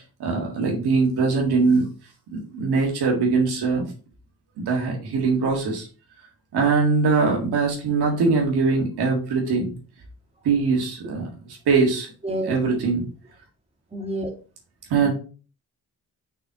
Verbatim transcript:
Uh, like being present in nature begins uh, the he- healing process. And uh, by asking nothing and giving everything, peace, uh, space, Yes, everything. yes. And